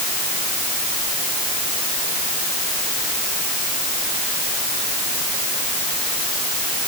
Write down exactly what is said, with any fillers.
(no speech)